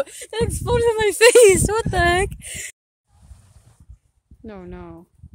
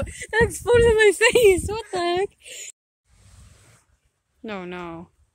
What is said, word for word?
That exposed my face. What the heck? No, no.